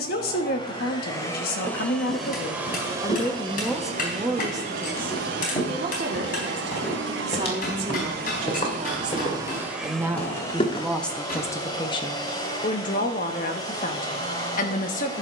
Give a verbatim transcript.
There was no sooner at the fountain when she saw coming out of the wood a little most glorious face. He looked at her for just a minute, silence and wonder just as that. And now he had lost that justification. It would draw water out of the fountain, and when the serpent